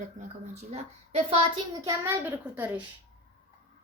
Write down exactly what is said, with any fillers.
üretmek amacıyla ve Fatih mükemmel bir kurtarış.